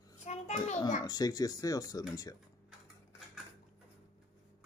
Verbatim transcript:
షేక్ చేస్తే వస్తుంది మంచిగా.